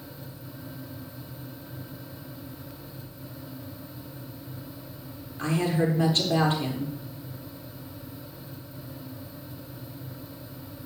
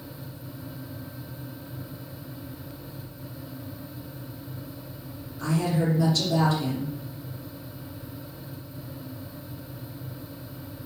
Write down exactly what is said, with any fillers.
I had heard much about him.